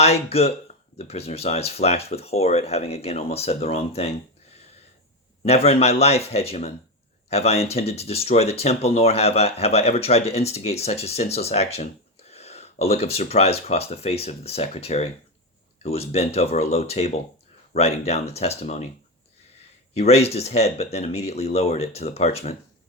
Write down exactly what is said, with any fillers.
I go... The prisoner's eyes flashed with horror at having again almost said the wrong thing. Never in my life, hegemon, have I intended to destroy the temple, nor have I, have I ever tried to instigate such a senseless action. A look of surprise crossed the face of the secretary, who was bent over a low table, writing down the testimony. He raised his head, but then immediately lowered it to the parchment.